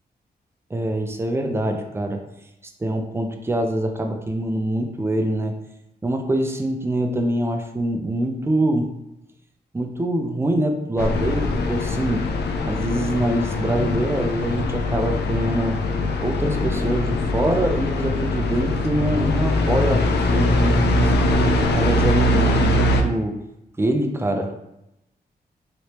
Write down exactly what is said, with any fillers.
É, isso é verdade, cara. Isso é um ponto que às vezes acaba queimando muito ele, né? É uma coisa assim que nem eu também eu acho muito, muito ruim, né, pro lado dele, porque assim, às vezes nós brasileiros, a gente acaba tendo outras pessoas de fora e os aqui de dentro que não, não apoiam a gente, ele, cara.